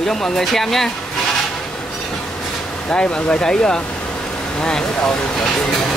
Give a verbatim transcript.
cho mọi người xem nhé. Đây mọi người thấy chưa? Này.